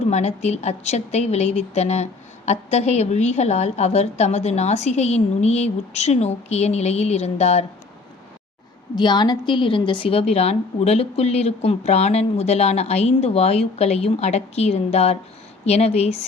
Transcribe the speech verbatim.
மனத்தில் அச்சத்தை விளைவித்தன. அத்தகைய விழிகளால் அவர் தமது நாசிகையின் நுனியை உற்று நோக்கிய நிலையில் இருந்தார். தியானத்தில் இருந்த சிவபிரான் உடலுக்குள்ளிருக்கும் பிராணன் முதலான ஐந்து வாயுக்களையும் அடக்கியிருந்தார். எனவே